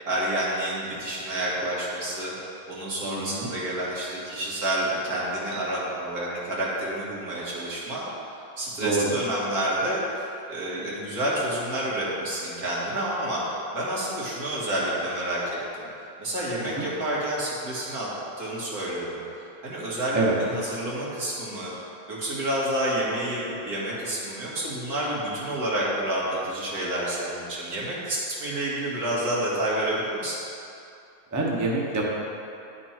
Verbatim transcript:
Ergenliğin bitişine yaklaşması, bunun Hı hı. sonrasında gelen, işte, kişisel kendini arama ve, hani, karakterini bulmaya çalışma, stresli Doğru. dönemlerde, eee, hani, güzel çözümler üretmişsin kendine ama ben aslında şunu özellikle merak ettim. Mesela Hı yemek hı. yaparken stresini attığını söyledin. Hani, özellikle Evet. hazırlama kısmı mı yoksa biraz daha yemeği yapıp yeme kısmı mı yoksa bunlar bir bütün olarak mı rahatlatıcı şeyler senin için? Yemek kısmıyla ilgili biraz daha detay verebilir misin? Ben yemek yap